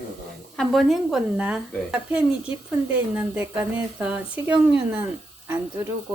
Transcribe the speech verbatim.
한번 헹궜나? 네. 펜이 깊은 데 있는데 꺼내서 식용유는 안 두르고